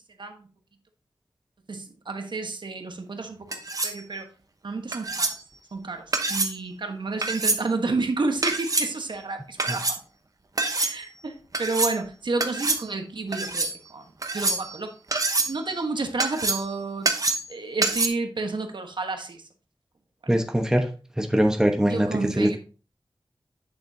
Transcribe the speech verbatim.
se dan un poquito. Entonces, a veces eh, los encuentras un poco en pero normalmente son caros, son caros. Y claro, mi madre está intentando también conseguir que eso sea gratis, ¿verdad? Pero bueno, si lo consigo con el kiwi, yo creo que con... Yo lo baco. Lo, no tengo mucha esperanza, pero estoy pensando que ojalá sí. Puedes confiar. Esperemos a ver, imagínate que se le...